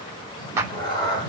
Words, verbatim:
(no speech)